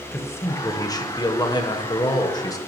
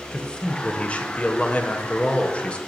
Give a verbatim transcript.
To think that he should be alive after all, she